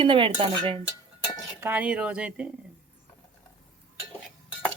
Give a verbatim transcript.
కింద పెడతాను ఫ్రెండ్స్, కానీ ఈరోజైతే